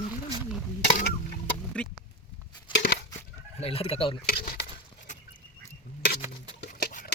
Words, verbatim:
எல்லாத்தையும் கத்தா வரணும்.